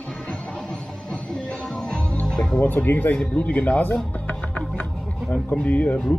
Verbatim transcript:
Dann kommen wir zur gegenseitig eine blutige Nase. Dann kommen die äh, Blut